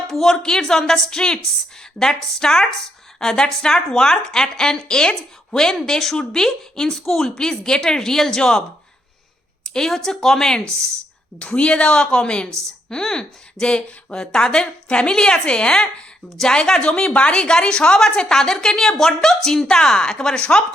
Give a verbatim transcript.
poor kids on the streets that starts uh, that start work at an age when they should be in school. Please get a real job. এই হচ্ছে comments, ধুয়ে দেওয়া comments. হুম যে তাদের family আছে, হ্যাঁ জায়গা জমি বাড়ি গাড়ি সব আছে, তাদেরকে নিয়ে বড্ড চিন্তা, একেবারে সব